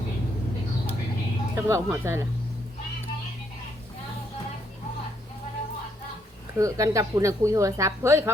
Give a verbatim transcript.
จะบอกหัวใจล่ะคือกันกับคุณคุยโทรศัพท์เฮ้ยเขา